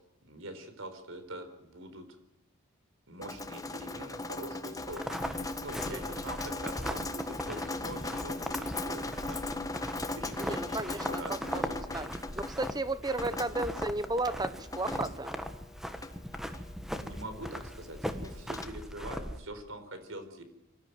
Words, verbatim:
Я считал, что это будут мощные перемены в хорошую сторону. Я не знал тогда, что конечно, как можно знать. Но, кстати, его первая каденция не была так уж плохата. Не могу так сказать. Все перекрывали. Все, что он хотел